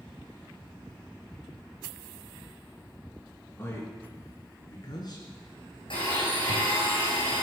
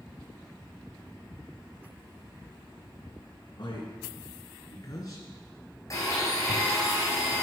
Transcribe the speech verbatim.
Why? Because